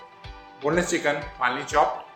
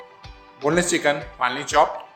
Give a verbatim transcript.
boneless chicken, finely chopped,